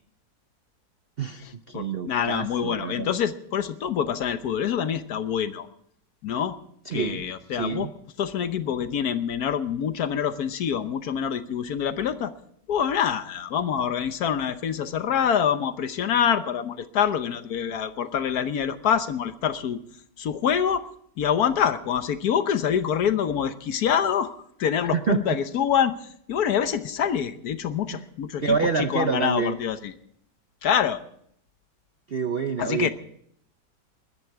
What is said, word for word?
Qué Nada, nada, muy locazo, bueno. boludo. Entonces, por eso todo puede pasar en el fútbol. Eso también está bueno, ¿no? Que, Sí, o sea, sí. vos sos un equipo que tiene menor, mucha menor ofensiva, mucho menor distribución de la pelota. Bueno, nada, vamos a organizar una defensa cerrada, vamos a presionar para molestarlo, que no que a cortarle la línea de los pases, molestar su, su juego y aguantar. Cuando se equivoquen, salir corriendo como desquiciado, tener los puntas que suban. Y bueno, y a veces te sale. De hecho, muchos, muchos Que vaya equipos el chicos han arquero ganado también. partidos así. Claro. Qué buena, Así oye. que